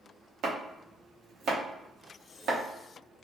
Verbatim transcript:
(no speech)